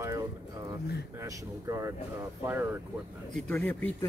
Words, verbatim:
uh, National Guard uh, fire equipment.